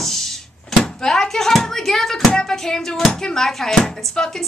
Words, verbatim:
But I could hardly give a crap. I came to work in my kayak. It's fucking